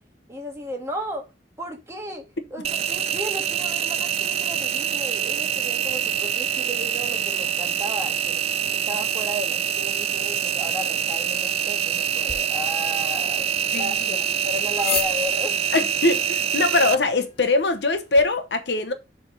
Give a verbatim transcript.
Y es así de, no, ¿por qué? O sea, yo no quiero ver más películas de Disney. Ellos tenían como su propio estilo y eso era lo que me encantaba, que estaba fuera de los estilos de Disney y pues ahora recae en este, entonces como de, ah, gracias, pero no la voy a ver. No, pero, o sea, esperemos, yo espero a que no